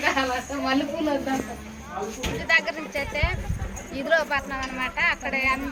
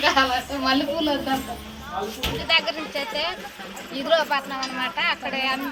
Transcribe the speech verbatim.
మల్లెపూలు వద్దాం. ఇంటి దగ్గర నుంచి అయితే ఇదిలో పట్నం అనమాట. అక్కడ